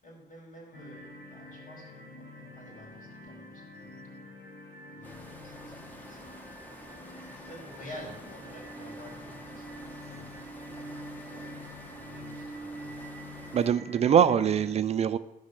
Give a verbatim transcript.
Même, même, même euh, bah, je pense qu'on n'a pas de vacances qui tombent aussi. Même Montréal. Bah de, de mémoire, les, les numéros